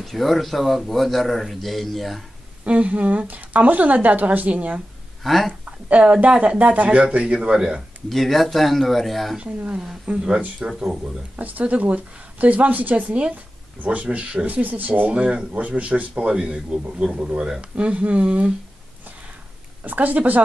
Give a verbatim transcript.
Четвертого года рождения. Угу. А можно узнать дату рождения? А? Э, дата, дата. девятого января. девятого января. Угу. двадцать четвёртого года. двадцать четвёртый год. То есть вам сейчас лет? восемьдесят шесть. восемьдесят шесть. Полные, восемьдесят шесть с половиной, грубо, грубо говоря. Угу. Скажите, пожалуйста.